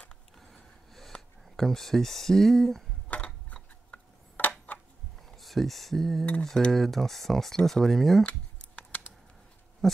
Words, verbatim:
Comme c'est ici. C'est ici. C'est dans ce sens-là, ça va aller mieux.